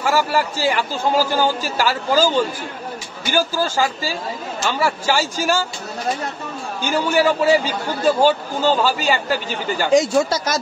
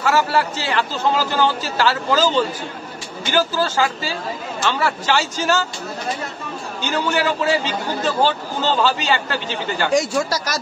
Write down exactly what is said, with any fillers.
খারাপ লাগছে, এত সমালোচনা হচ্ছে, তারপরেও বলছি বৃহত্তর স্বার্থে আমরা চাইছি না তৃণমূলের ওপরে বিক্ষুব্ধ ভোট কোনোভাবেই একটা বিজেপিতে যাক। এই জোটটা